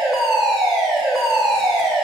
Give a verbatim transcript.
(no speech)